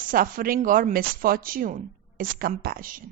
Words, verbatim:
suffering or misfortune is compassion.